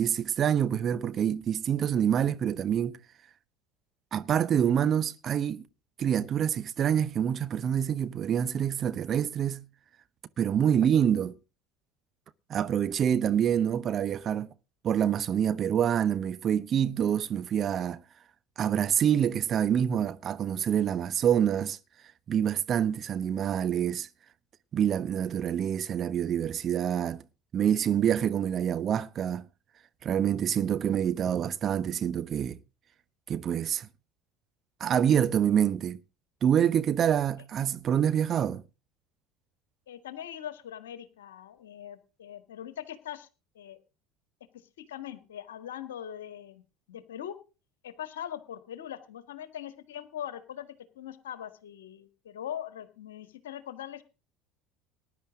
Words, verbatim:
Es extraño pues ver porque hay distintos animales, pero también, aparte de humanos, hay criaturas extrañas que muchas personas dicen que podrían ser extraterrestres, pero muy lindo. Aproveché también, ¿no? Para viajar por la Amazonía peruana, me fui a Iquitos, me fui a, a Brasil, que estaba ahí mismo, a, a conocer el Amazonas, vi bastantes animales, vi la naturaleza, la biodiversidad, me hice un viaje con el ayahuasca, realmente siento que he meditado bastante, siento que, que pues ha abierto mi mente. ¿Tú, el que qué tal? ha- has- ¿Por dónde has viajado? Eh, también he ido a Sudamérica, eh, eh, pero ahorita que estás eh, específicamente hablando de, de Perú, he pasado por Perú. Lastimosamente en ese tiempo, recuérdate que tú no estabas, y, pero re- me hiciste recordarles